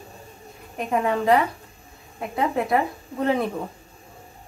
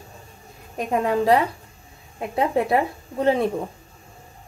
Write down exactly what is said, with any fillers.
এখানে আমরা একটা ব্যাটার গুলে নিব।